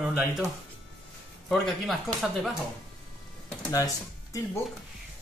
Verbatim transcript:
por un ladito, porque aquí más cosas debajo. La Steelbook